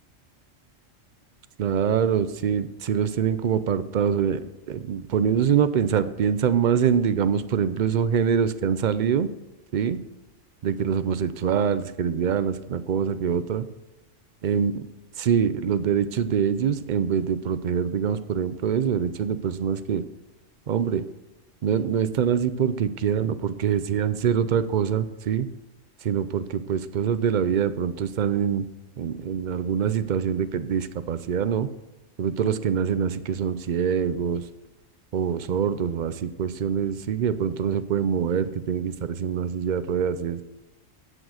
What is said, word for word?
Claro, sí, sí los tienen como apartados. eh, eh, Poniéndose uno a pensar, piensan más en, digamos, por ejemplo, esos géneros que han salido, ¿sí? De que los homosexuales, que lesbianas, que una cosa, que otra. em, sí, los derechos de ellos, en vez de proteger, digamos, por ejemplo, eso, derechos de personas que, hombre, no, no están así porque quieran o porque decidan ser otra cosa, ¿sí? Sino porque, pues, cosas de la vida de pronto están en, en, en alguna situación de, que- discapacidad, ¿no? De pronto los que nacen así que son ciegos o sordos o así, cuestiones, sí, que de pronto no se pueden mover, que tienen que estar en una silla de ruedas y eso.